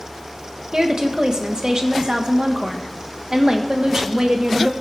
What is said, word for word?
Here the two policemen stationed themselves in one corner, and Link, with Lucian, waited near the door.